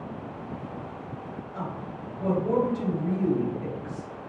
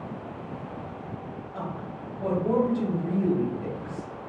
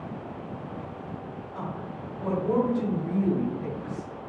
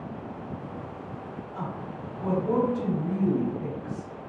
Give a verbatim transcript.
Ah, well, orbiting really is